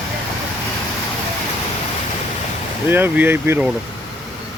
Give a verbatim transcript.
ਇਹ ਆ ਵੀ ਆਈ ਪੀ ਰੋਡ।